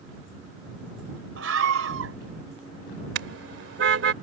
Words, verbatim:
(no speech)